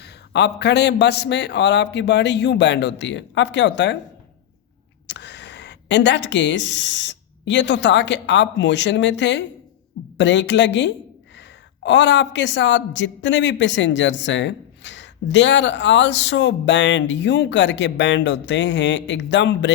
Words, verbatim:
आप खड़े हैं बस में और आपकी बॉडी यूं बैंड होती है, अब क्या होता है? इन दैट केस ये तो था कि आप मोशन में थे, ब्रेक लगी और आपके साथ जितने भी पैसेंजर्स हैं दे आर आल्सो बैंड, यूं करके बैंड होते हैं, एकदम ब्रेक